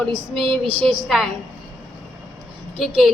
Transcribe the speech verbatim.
और इसमें ये विशेषता है कि